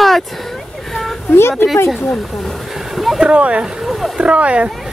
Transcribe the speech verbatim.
Нет, смотрите. Не пойдем там. Трое, трое.